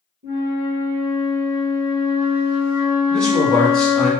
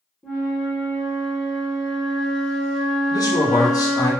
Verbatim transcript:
This Robarts, I